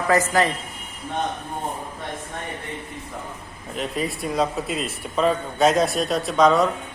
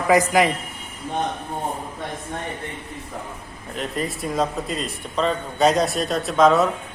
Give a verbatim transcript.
Price নাই না, কোনো প্রাইস নাই, এটাই ফিক্স দাম। এটা ফিক্স তিন লক্ষ তিরিশ। পরে গাড়িটা আছে, এটা হচ্ছে বারোর